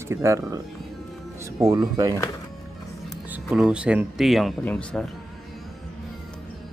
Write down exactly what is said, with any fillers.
sekitar sepuluh kayaknya, sepuluh sentimeter yang paling besar.